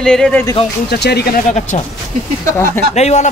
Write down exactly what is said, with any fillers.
ले रहे थे, दिखाऊं कौन सा चेरी कलर का कच्चा नहीं वाला